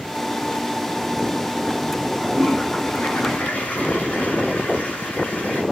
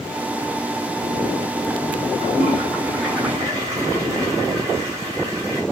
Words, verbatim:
(no speech)